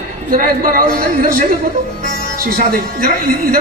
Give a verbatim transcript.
जरा एक बार और इधर इधर से देखो तो शीशा देख जरा इधर